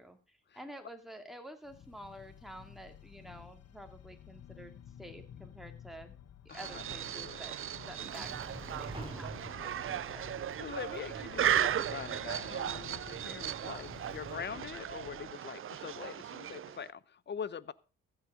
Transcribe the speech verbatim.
True. And it was a it was a smaller town that, you know, probably considered safe compared to the other places that that You're grounded, or were they just like so late as soon as they were found? Or was it